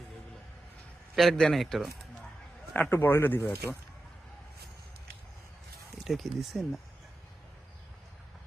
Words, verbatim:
প্যারেক দেয় না একটারও, আর একটু বড় হইলে দিবে এত। এটা কি দিছে না?